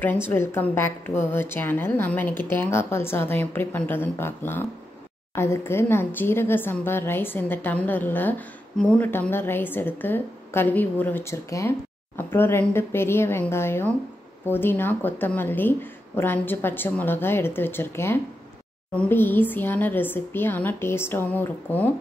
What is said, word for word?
Friends, welcome back to our channel. நம்ம இன்னைக்கு தேங்காய் பால் சாதம் எப்படி பண்றதுன்னு பார்க்கலாம். அதுக்கு நான் ஜீரக சம்பா ரைஸ் இந்த டம்ளர்ல மூணு டம்ளர் ரைஸ் எடுத்து கழுவி ஊற வச்சிருக்கேன். அப்புறம் ரெண்டு பெரிய வெங்காயம், புதினா, கொத்தமல்லி, ஒரு அஞ்சு பச்சை மிளகாய் எடுத்து வச்சிருக்கேன். ரொம்ப ஈஸியான ரெசிபி, ஆனா டேஸ்டாவும் இருக்கும்.